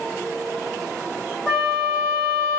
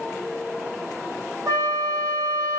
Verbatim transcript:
(no speech)